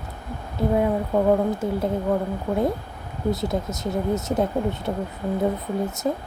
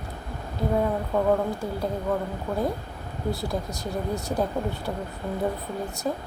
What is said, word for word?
এবার আমার গরম তেলটাকে গরম করে লুচিটাকে ছেড়ে দিয়েছি। দেখো লুচিটা খুব সুন্দর ফুলেছে।